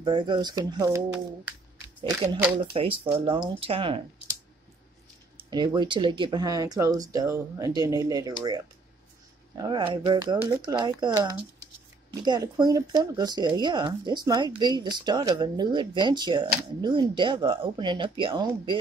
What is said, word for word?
Virgos can hold, they can hold a face for a long time. And they wait till they get behind closed door and then they let it rip. Alright, Virgo, look like uh, you got a Queen of Pentacles here. Yeah, this might be the start of a new adventure, a new endeavor, opening up your own business.